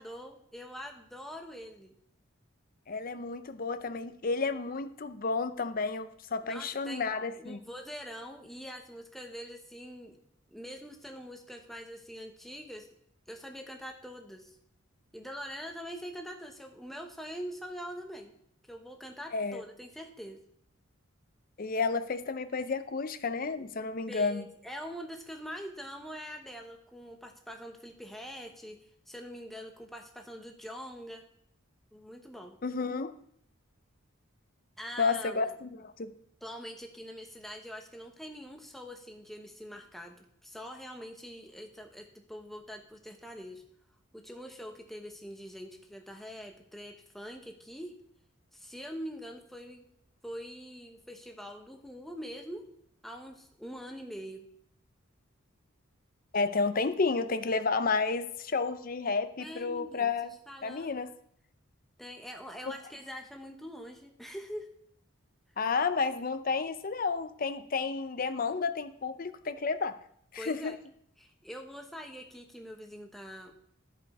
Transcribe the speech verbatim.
Eu adoro ele. Ela é muito boa também. Ele é muito bom também. Eu sou Nossa, apaixonada, tem um assim. vozeirão e as músicas dele, assim, mesmo sendo músicas mais assim antigas, eu sabia cantar todas. E da Lorena eu também sei cantar todas. Eu- O meu sonho é em São Gal também, que eu vou cantar toda, tenho certeza. E ela fez também poesia acústica, né? Se eu não me engano. Fez. É uma das que eu mais amo, é a dela, com participação do Felipe Ret, se eu não me engano, com participação do Djonga. Muito bom. Uhum. Nossa, eu Ah, gosto muito. atualmente aqui na minha cidade eu acho que não tem nenhum show assim de M C marcado. Só realmente esse, esse povo voltado por sertanejo. O último show que teve assim de gente que canta rap, trap, funk aqui, se eu não me engano, foi, foi o festival do Rua mesmo, há uns um ano e meio. É, tem um tempinho, tem que levar mais shows de rap É, pro, menino, tô pra, te pra falando. Minas. Tem, é, eu eu acho que eles acham muito longe. Ah, mas não tem isso não. Tem, tem demanda, tem público, tem que levar. Pois é. Eu vou sair aqui que meu vizinho tá